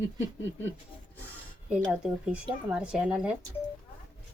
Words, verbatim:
Lilavati official हमारा channel है।